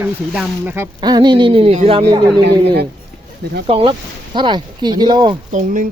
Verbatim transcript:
มีสีดำนะครับอ่านี่นี่นี่สีดำนี่นี่นี่นี่นี่ครับกล่องละเท่าไหร่กี่กิโลกล่องหนึ่ง